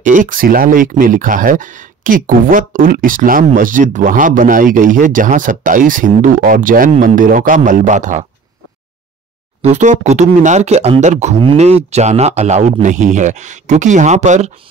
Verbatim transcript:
एक शिलालेख में लिखा है कि कुव्वत उल इस्लाम मस्जिद वहां बनाई गई है जहां सत्ताईस हिंदू और जैन मंदिरों का मलबा था। दोस्तों अब कुतुब मीनार के अंदर घूमने जाना अलाउड नहीं है, क्योंकि यहाँ पर